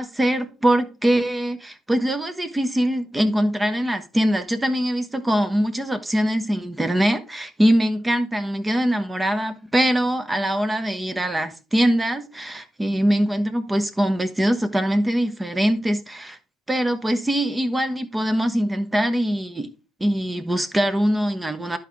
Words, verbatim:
hacer porque pues luego es difícil encontrar en las tiendas. Yo también he visto como muchas opciones en internet y me encantan, me quedo enamorada, pero a la hora de ir a las tiendas eh, me encuentro pues con vestidos totalmente diferentes. Pero pues sí, igual y podemos intentar y, y buscar uno en alguna